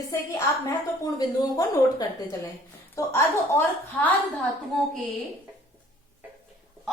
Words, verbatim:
जिससे कि आप महत्वपूर्ण बिंदुओं को नोट करते चलें। तो अध और खाद धातुओं के